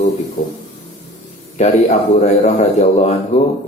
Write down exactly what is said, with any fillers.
Dari Abu Hurairah radhiyallahu anhu,